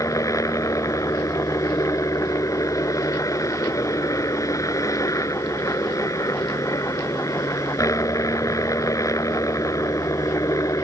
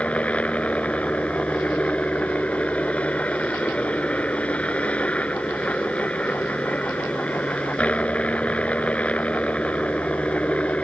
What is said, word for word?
(no speech)